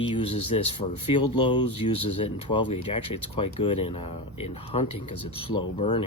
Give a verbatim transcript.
He uses this for field loads, uses it in twelve gauge. Actually, it's quite good in uh, in hunting because it's slow burning.